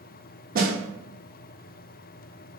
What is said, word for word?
(no speech)